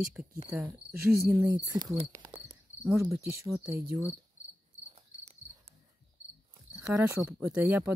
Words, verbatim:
Есть какие-то жизненные циклы. Может быть, еще отойдет. Хорошо, это я подумала.